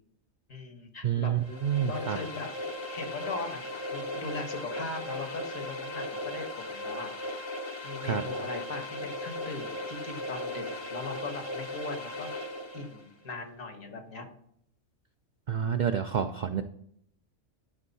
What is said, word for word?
อืมอืแบบมตอนครับเคยแบบเห็นว่าดอนอ่ะดูดูแลสุขภาพแล้วเราก็เคยลดน้ำหนักแล้วก็ได้ผลแล้วอ่ะมีเมนูอะไรครับบ้างที่เป็นเครื่องดื่มที่กินตอนเด็กแล้วเราก็แบบไม่อ้วนแล้วก็อิ่มนานหน่อยอย่างแบบเนี้ยอ่าเดี๋ยวเดี๋ยวขอขอนึก